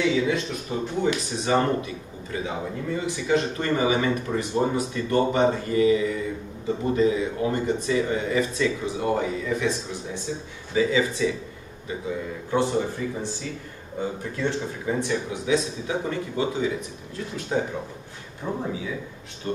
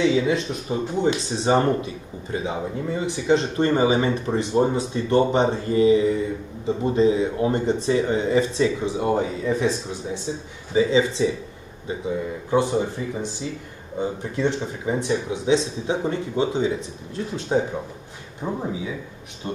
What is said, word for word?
je nešto što uvek se zamuti u predavanjima i uvek se kaže tu ima element proizvoljnosti, dobar je da bude omega C, F C kroz, ovaj, F S kroz deset, da je F C, dakle crossover frequency, prekidačka frekvencija kroz deset i tako neki gotovi recepti. Međutim, šta je problem? Problem je što